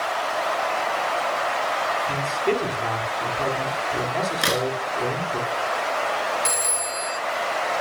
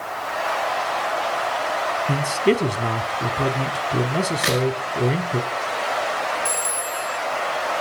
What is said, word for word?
Hence it is not repugnant to a necessary or input.